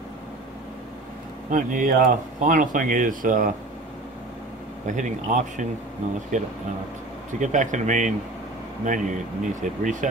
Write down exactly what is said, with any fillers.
Right, the uh, final thing is uh, by hitting Option. Now let's get uh, to get back to the main menu. You need to hit Reset.